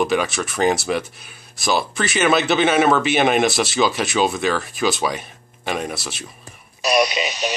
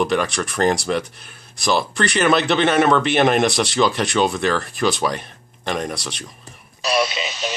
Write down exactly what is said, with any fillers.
a little bit extra transmit. So appreciate it, Mike. W nine M R B, N nine S S U. I'll catch you over there. Q S Y, N nine S S U. Okay.